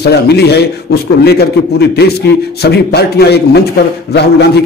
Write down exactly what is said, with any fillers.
सजा मिली है उसको लेकर के पूरे देश की सभी पार्टियां एक मंच पर राहुल गांधी